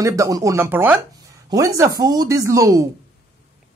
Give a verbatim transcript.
نبدأ ونقول number one when the food is low.